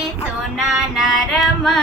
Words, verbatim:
સોનાના રમકડા